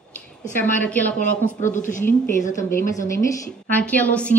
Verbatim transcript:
Esse armário aqui ela coloca uns produtos de limpeza também, mas eu nem mexi. Aqui a loucinha